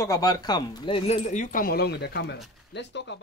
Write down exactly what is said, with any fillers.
talk about Cam. Let, let, you come along with the camera. Let's talk about